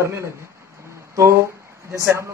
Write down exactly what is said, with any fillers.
करने लगे तो जैसे हम लोग